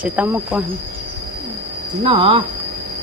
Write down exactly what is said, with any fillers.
Estamos com... Não.